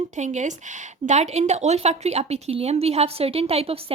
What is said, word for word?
thing is that in the olfactory epithelium we have certain type of